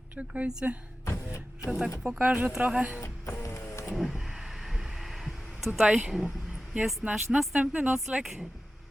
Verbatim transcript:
Czekajcie, że tak pokażę trochę. Tutaj jest nasz następny nocleg.